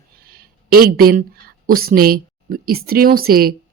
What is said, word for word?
एक दिन उसने स्त्रियों से